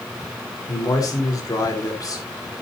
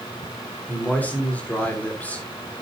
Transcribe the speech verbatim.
He moistened his dry lips.